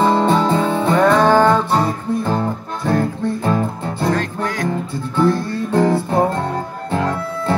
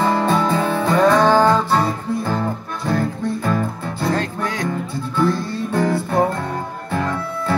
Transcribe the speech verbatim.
Well, take me, take me, take me to the dreamer's boat.